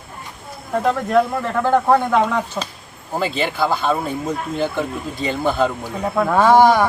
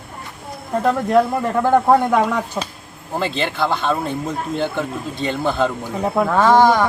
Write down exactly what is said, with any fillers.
તમે જેલમાં બેઠા બેઠા ખો ને દાવના જ છો. અમે ઘેર ખાવા સારું નહીં મળતું, એના કરતું તો જેલમાં સારું મળે.